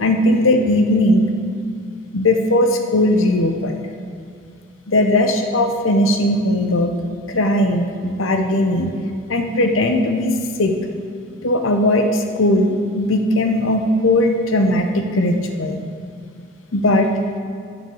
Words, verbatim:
until the evening before school reopened. The rush of finishing homework, crying, bargaining, and pretend to be sick to avoid school became a whole dramatic ritual. But